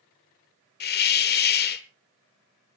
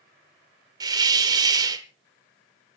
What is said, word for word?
Shh.